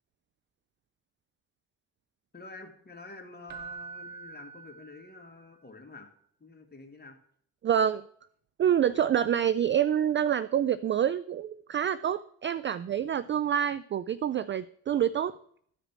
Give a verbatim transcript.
Hello em, nghe nói em ờ, làm công việc bên đấy ờ, ổn lắm hả? Như tình hình như nào? Vâng, ừ, đợt chỗ đợt này thì em đang làm công việc mới cũng khá là tốt. Em cảm thấy là tương lai của cái công việc này tương đối tốt.